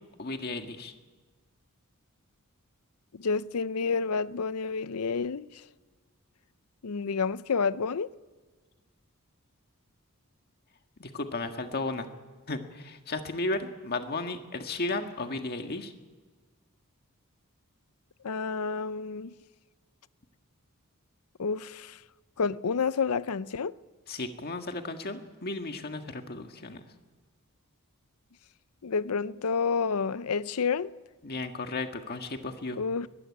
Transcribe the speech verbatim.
Billie Eilish. Justin Bieber, Bad Bunny o Billie Eilish. Mm, Digamos que Bad Bunny. Disculpa, me faltó una. Justin Bieber, Bad Bunny, Ed Sheeran o Billie Eilish. Am, uf, ¿con una sola canción? Sí, con una sola canción, mil millones de reproducciones. De pronto Ed Sheeran. Bien, correcto, con Shape of You. Uf,